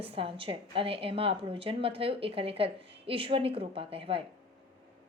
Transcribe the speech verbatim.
સ્થાન છે અને એમાં આપણો જન્મ થયો એ ખરેખર ઈશ્વરની કૃપા કહેવાય.